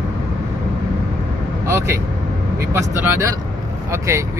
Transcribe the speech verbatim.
Okay, we passed the radar. Okay, we